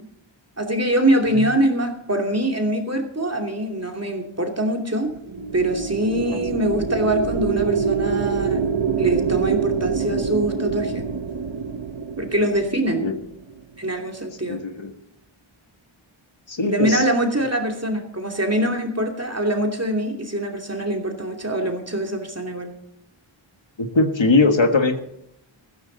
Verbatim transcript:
Así que yo mi opinión es más por mí, en mi cuerpo, a mí no me importa mucho, pero sí me gusta igual cuando una persona les toma importancia a sus tatuajes, porque los definen Mm, en algún sí, sentido. sí, sí. Y Sí, también habla pues mucho de la persona, como si a mí no me importa, habla mucho de mí, y si a una persona le importa mucho, habla mucho de esa persona igual. sí, o sea, también.